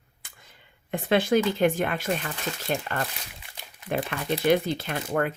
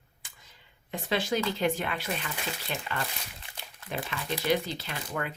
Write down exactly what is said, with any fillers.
especially because you actually have to kit up their packages. You can't work